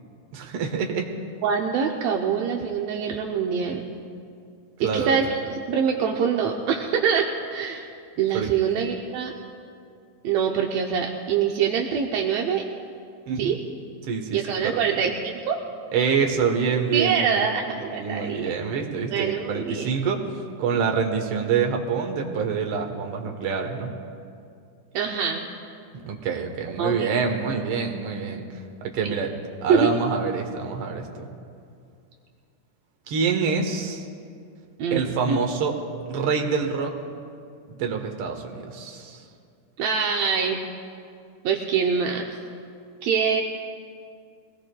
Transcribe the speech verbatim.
¿Cuándo acabó la Segunda Guerra Mundial? Es que sabes Claro, que yo siempre me confundo. La porque... Segunda Guerra, no, porque, o sea, inició en el treinta y nueve, ¿sí? Ujú. Sí, sí, Y sí, acabó en el cuarenta y correcto. cinco. Eso, bien, Sí, bien, bien. ¿verdad? Ya Muy sabía. bien, ¿viste? ¿Viste? En el Bueno, cuarenta y sí. cinco con la rendición de Japón después de las bombas nucleares, ¿no? Ajá, Ok, ok, muy obvio. bien, muy bien, muy bien. Ok, mira, Sí. ahora vamos a ver esto, vamos a ver esto. ¿Quién es el Ujú. famoso rey del rock de los Estados Unidos? Ay, pues ¿quién más? ¿Quién